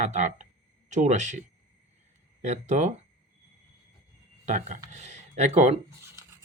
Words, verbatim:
সাত আট চৌরাশি এত টাকা। এখন